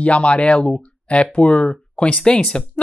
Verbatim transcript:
e amarelo é por coincidência?